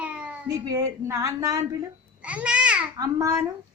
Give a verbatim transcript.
నీ పేరు నాన్న అని పిలు, అమ్మాను